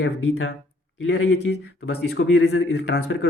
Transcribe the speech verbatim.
F D था। Clear है ये चीज़। तो बस इसको भी ट्रांसफर कर